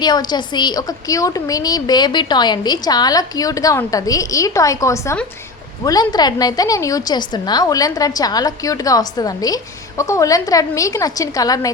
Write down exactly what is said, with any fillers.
ఇది వచ్చేసి ఒక క్యూట్ మినీ బేబీ టాయ్ అండి, చాలా క్యూట్గా ఉంటుంది. ఈ టాయ్ కోసం ఉలెన్ థ్రెడ్ని అయితే నేను యూజ్ చేస్తున్నా. ఉలెన్ థ్రెడ్ చాలా క్యూట్గా వస్తుందండి. ఒక ఉలెన్ థ్రెడ్ మీకు నచ్చిన కలర్ని